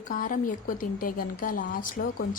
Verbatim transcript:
కారం ఎక్కువ తింటే కనుక లాస్ట్లో కొంచెం